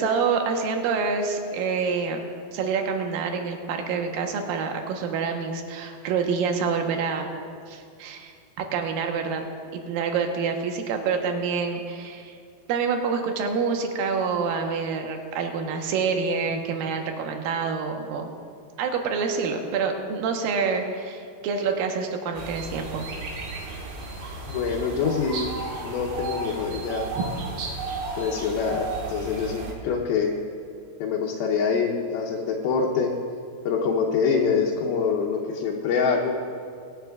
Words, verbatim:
estado haciendo es eh, salir a caminar en el parque de mi casa para acostumbrar a mis rodillas a volver a, a caminar, ¿verdad? Y tener algo de actividad física, pero también, también me pongo a escuchar música o a ver alguna serie que me hayan recomendado o algo por el estilo. Pero no sé qué es lo que haces tú cuando tienes tiempo. Bueno, yo sí no tengo mi rodilla lesionada, entonces yo sí creo que, que me gustaría ir a hacer deporte, pero como te dije, es como lo que siempre hago.